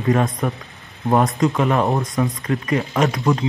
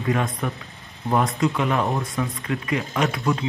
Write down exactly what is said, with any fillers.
विरासत, वास्तुकला और संस्कृति के अद्भुत